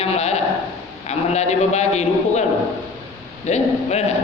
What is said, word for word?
Enam lah. Amal dia berbagi lupa kan. Eh, mana?